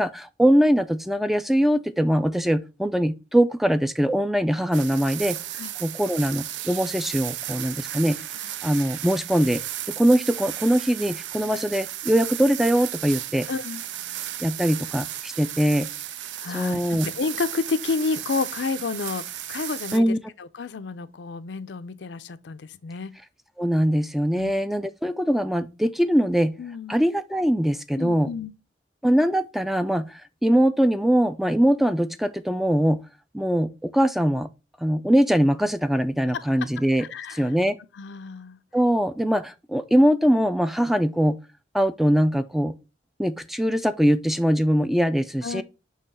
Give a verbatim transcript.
あ、オンラインだと繋がりやすいよって言って、まあ、私ほんとに遠くからですけど、オンラインで母の名前で、こうコロナの予防接種をこうなんですかね、あの、申し込んで、で、この人、ここの日にこの場所で予約取れたよとか言ってうん。やったりとかしてて、そはい、なんう。か遠隔的にこう介護の介護じゃないですけど、お母様のこう面倒を見てらっしゃったんですね。そうなんですよね。なんでそういうことが、ま、できるので、うん。ありがたいんですけうんうど、ん。ま、なんだったら、ま、妹にも、ま、妹はどっちかっていうともうもうお母さんは、あの、お姉ちゃんに任せたからみたいな感じですよね。ああ。そう、で、ま、お妹も、ま、母にこう会うとなんかこう、ね、口うるさく言ってしまう自分も嫌ですしうん。